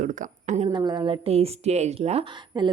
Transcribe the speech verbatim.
കൊടുക്കാം. അങ്ങനെ നമ്മൾ നല്ല ടേസ്റ്റി ആയിട്ടുള്ള നല്ല